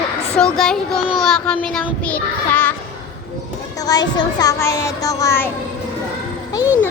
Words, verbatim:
So guys, gumawa kami ng pizza. Ito guys yung sakay nito kay... Ayun na